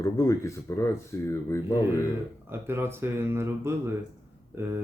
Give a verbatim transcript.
Робили якісь операції, виїбали? Операції не робили.